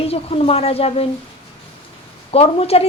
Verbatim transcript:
যখন মারা যাবেন, কর্মচারী